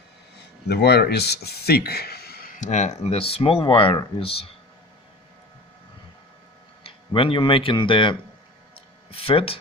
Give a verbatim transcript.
the wire is thick. Uh, the small wire is, when you're making the fat